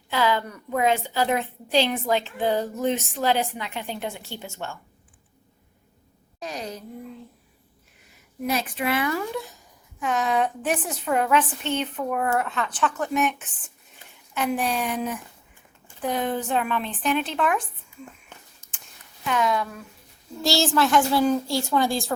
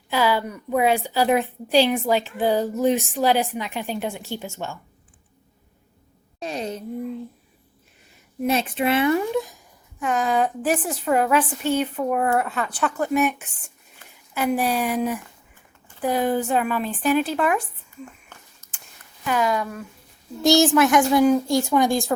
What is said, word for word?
Um, whereas other th- things like the loose lettuce and that kind of thing doesn't keep as well. Okay, next round. Uh, this is for a recipe for a hot chocolate mix. And then those are Mommy's Sanity bars. Um, these, my husband eats one of these for